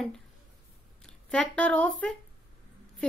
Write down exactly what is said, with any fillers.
factor of